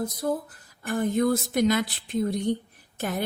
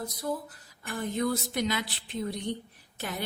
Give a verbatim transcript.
Also uh, use spinach puree, carrot